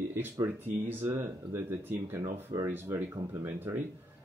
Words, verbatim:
The expertise that the team can offer is very complementary.